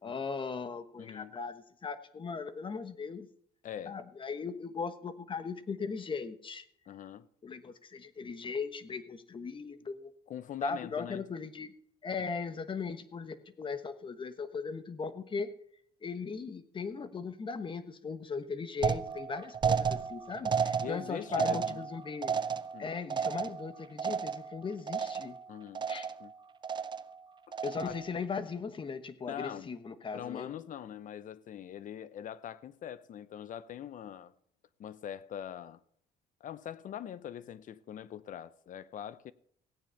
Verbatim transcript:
Oh, correr uhum. atrás, assim, sabe? Tipo, mano, pelo amor de Deus. É. Sabe? Aí eu, eu gosto do apocalíptico inteligente. Uhum. Um negócio que seja inteligente, bem construído. Com fundamento, sabe? Não né? aquela coisa de... É, exatamente. Por exemplo, tipo Last of Us. Last of Us é muito bom porque ele tem uma, todo um fundamento, os fungos são inteligentes, tem várias coisas assim, sabe? E não é só tipo, a morte do zumbi. Hum. É, isso é mais doido, você acredita? Esse fungo existe. Hum. Hum. Eu só não sei se ele é invasivo assim, né? Tipo, não, agressivo no caso. Para humanos né? não, né? Mas assim, ele, ele ataca insetos, né? Então já tem uma, uma certa... É um certo fundamento ali científico, né? Por trás. É claro que